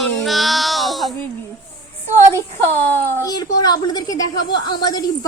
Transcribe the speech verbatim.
এরপর আপনাদেরকে দেখাবো আমাদের